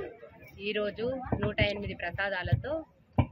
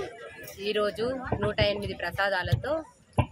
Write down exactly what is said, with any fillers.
ఈరోజు నూట ఎనిమిది ప్రసాదాలతో